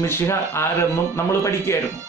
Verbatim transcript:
മിശിഹ ആരെന്നും നമ്മൾ പഠിക്കുകയായിരുന്നു.